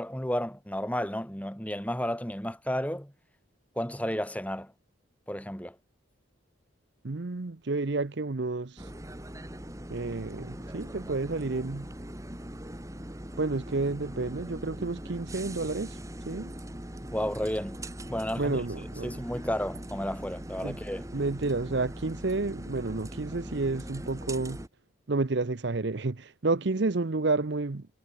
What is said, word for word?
un lugar normal, ¿no? No- ni el más barato ni el más caro, ¿cuánto sale ir a cenar, por ejemplo? Mm, yo diría que unos, eh, sí, te puede salir en, bueno, es que depende, yo creo que unos quince dólares, ¿sí? Wow, re bien. Bueno, en Bueno, Argentina no, sí, sí no, es muy caro comer afuera, la verdad me- que mentira, o sea, quince bueno, no, quince sí es un poco, no mentiras, exageré. No, quince es un lugar muy,